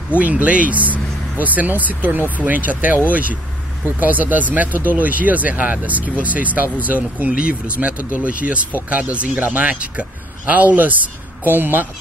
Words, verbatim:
o inglês, você não se tornou fluente até hoje por causa das metodologias erradas que você estava usando com livros, metodologias focadas em gramática, aulas com,